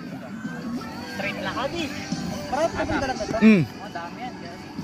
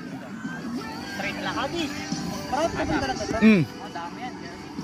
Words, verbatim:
Straight na habis. Parang pupunta na ba ito? Mm.